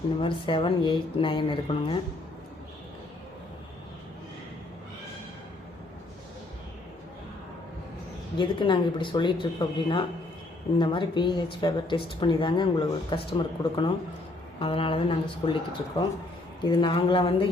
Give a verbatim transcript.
இந்த மாதிரி seven eight nine இருக்கணுங்க. எதுக்கு நாங்கள் இப்படி சொல்லிகிட்ருக்கோம் அப்படின்னா, இந்த மாதிரி பிஹெச் பேப்பர் டெஸ்ட் பண்ணி தாங்க உங்களுக்கு கஸ்டமருக்கு கொடுக்கணும். அதனால தான் நாங்கள் சொல்லிக்கிட்டு இருக்கோம். இது நாங்களாக வந்து